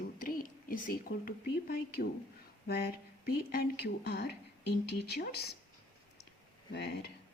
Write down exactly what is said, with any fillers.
three is equal to P by Q, where P and Q are integers, where